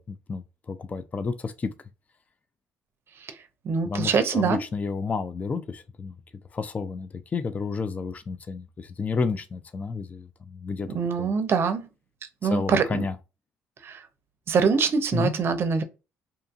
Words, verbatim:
ну, покупать продукт со скидкой. Ну, Потому что получается, да. обычно я его мало беру, то есть это, ну, какие-то фасованные такие, которые уже с завышенным ценником. То есть это не рыночная цена, где там где-то купил Ну да. Ну, целого пр коня. за рыночной ценой Мгм. это надо, наве